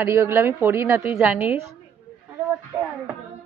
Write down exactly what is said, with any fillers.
আর ওগুলো আমি পড়ি না, তুই জানিস।